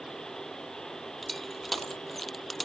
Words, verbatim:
(no speech)